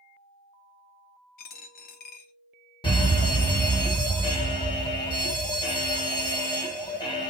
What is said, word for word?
(no speech)